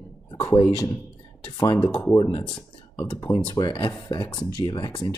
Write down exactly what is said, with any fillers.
equation to find the coordinates of the points where f of x and g of x intersect.